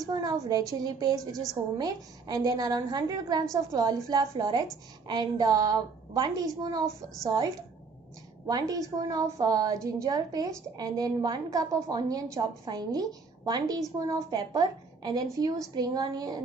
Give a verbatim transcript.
teaspoon of red chili paste which is homemade, and then around one hundred grams of cauliflower florets, and uh, one teaspoon of salt, one teaspoon of uh, ginger paste, and then one cup of onion chopped finely, one teaspoon of pepper, and then few spring onion